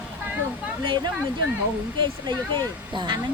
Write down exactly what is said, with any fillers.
លេនោះមិនយើងហៅគេស្ដីគេអា